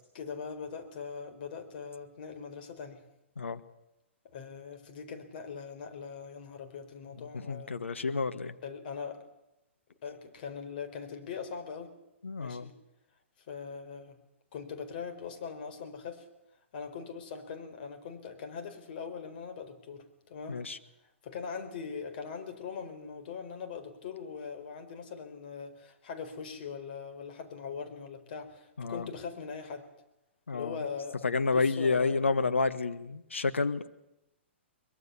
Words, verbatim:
كده بقى بدأت بدأت أتنقل مدرسة تانية. اه. آه، فدي كانت نقلة نقلة يا نهار أبيض الموضوع. آه، كانت غشيمة ولا ايه؟ ال- أنا آه، كان ال- كانت البيئة صعبة أوي. اه. ماشي. فكنت بترعب أصلا، أنا أصلا بخاف. أنا كنت بص أنا كان أنا كنت كان هدفي في الأول إن أنا أبقى دكتور، تمام. ماشي. فكان عندي كان عندي تروما من موضوع إن أنا أبقى دكتور و... وعندي مثلا آه، حاجة في وشي ولا ولا حد معورني ولا بتاع. فكنت اه. بخاف من أي حد. اللي هو اه، تتجنب بص. اي اي نوع من انواع الشكل.